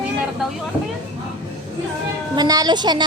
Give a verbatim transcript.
Winner daw yung ano yun? Manalo siya na